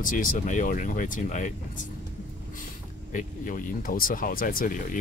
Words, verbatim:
其实没有人会进来。哎，有蝇头吃好，在这里有一。